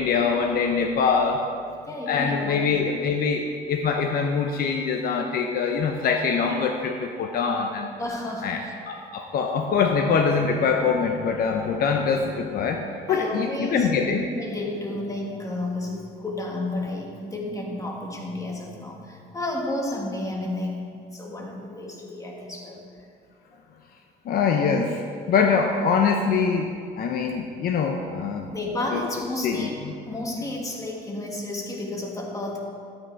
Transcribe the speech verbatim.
India, one day in Nepal, and maybe maybe if my if my mood changes, I'll take a you know slightly longer trip to Bhutan. And, and of course, of course, Nepal doesn't require permit, but uh, Bhutan does require. But you, you can Anyways, get it. I did to like uh, visit Bhutan, but I didn't get an opportunity as of now. I'll go someday. I mean, like it's a wonderful place to be at as well. Ah, yes. But uh, honestly, I mean, you know, uh, Nepal, it's the, mostly the, mostly it's like you know it's risky because of the earth